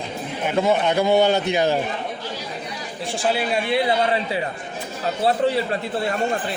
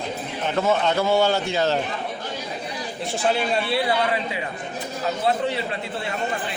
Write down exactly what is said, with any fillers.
¿A cómo, ¿A cómo va la tirada? Eso salen a diez la barra entera, a cuatro y el platito de jamón a tres.